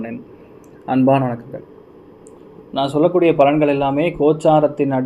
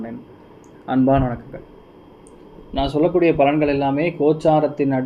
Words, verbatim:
அன்பான வணக்கங்கள். நான் சொல்லக்கூடிய பலன்கள் எல்லாமே கோச்சாரத்தின்